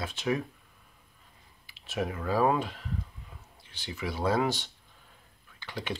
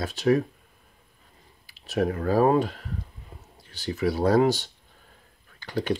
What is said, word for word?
F two, turn it around, you can see through the lens. If we click it